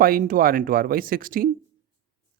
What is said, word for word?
pi into r into r by sixteen.